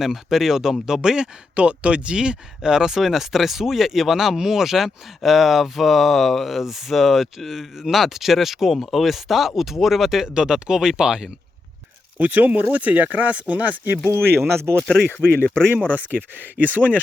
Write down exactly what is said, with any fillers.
періодом доби, то тоді рослина стресує і вона може в, з, над черешком листа утворювати додатковий пагін. У цьому році якраз у нас і були, у нас було три хвилі приморозків, і соняшник